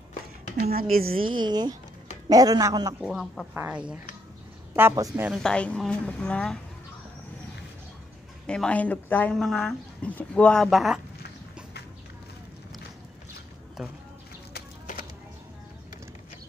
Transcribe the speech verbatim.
Mga gizi. Meron na ako nakuhang papaya. Tapos meron tayong mga hinog na may mga hinog tayong mga guwaba. Ito.